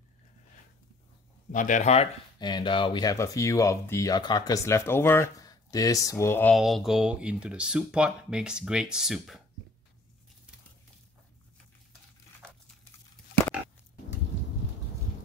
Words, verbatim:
Not that hard. And uh, we have a few of the uh, carcass left over. This will all go into the soup pot. Makes great soup.